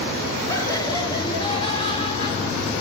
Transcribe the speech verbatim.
(no speech)